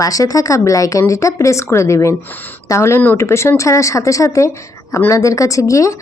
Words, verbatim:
পাশে থাকা bell আইকনটিটা press করে দেবেন, তাহলে নোটিফিকেশন ছাড়ার সাথে সাথে আপনাদের কাছে গিয়ে